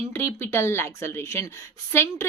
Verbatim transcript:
centripetal acceleration. Centripetal